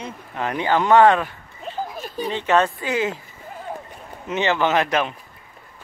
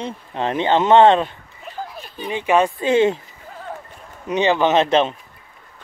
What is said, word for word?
Ah, ni Amar, ni Kasih, ni Abang Adam.